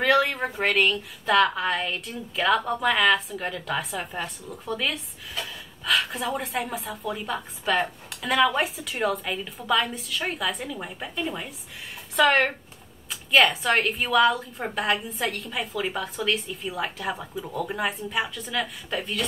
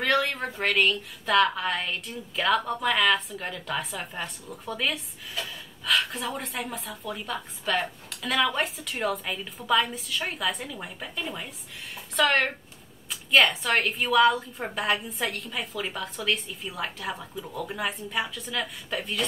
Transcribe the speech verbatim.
Really regretting that I didn't get up off my ass and go to Daiso first to look for this, because I would have saved myself forty bucks. But and then I wasted two dollars eighty for buying this to show you guys anyway. But anyways, so yeah, so if you are looking for a bag insert, you can pay forty bucks for this if you like to have like little organizing pouches in it. But if you just